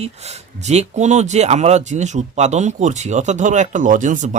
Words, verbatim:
যে কোনো যে আমরা জিনিস উৎপাদন করছি, অর্থাৎ ধরো একটা লজেন্স